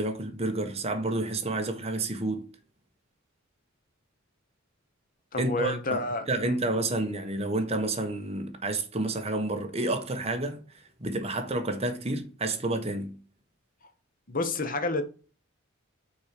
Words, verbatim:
ياكل برجر، ساعات برضه يحس انه عايز ياكل حاجه سي فود. طب انت وانت. انت انت مثلا يعني لو انت مثلا عايز تطلب مثلا حاجه من بره، ايه اكتر حاجه بتبقى حتى لو اكلتها كتير عايز تطلبها تاني؟ بص الحاجه اللي